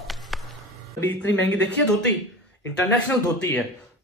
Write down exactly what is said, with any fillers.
इतनी महंगी देखी है धोती, इंटरनेशनल धोती है।